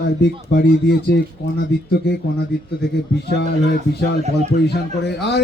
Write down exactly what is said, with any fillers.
সার্বিক বাড়িয়ে দিয়েছে কণাদিত্যকে, কণাদিত্য থেকে বিশাল হয়ে বিশাল বল পজিশন করে আর